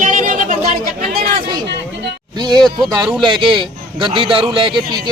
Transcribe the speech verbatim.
ਵੀ ਇਹ ਇੱਥੋਂ ਦਾਰੂ ਲੈ ਕੇ ਗੰਦੀ ਦਾਰੂ ਲੈ ਕੇ ਪੀ ਕੇ